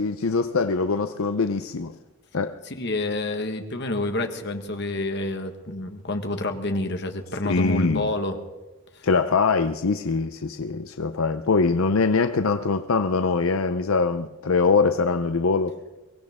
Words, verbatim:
ci sono stati, lo conoscono benissimo. Eh, Sì, eh, più o meno con i prezzi penso che eh, quanto potrà avvenire, cioè se prenoto mo il sì, volo. ce la fai, sì, sì, sì, sì, ce la fai. Poi non è neanche tanto lontano da noi, eh, mi sa tre ore saranno di volo.